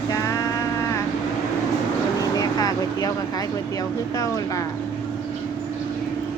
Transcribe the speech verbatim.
จ้าวันนี้แม่ค่ะก๋วยเตี๋ยวกับขายก๋วยเตี๋ยวคือเก่าล่ะ